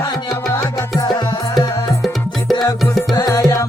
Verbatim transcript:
धान्य मागाचा चित्रगुप्त या